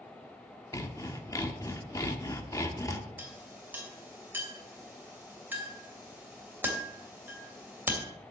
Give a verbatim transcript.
(no speech)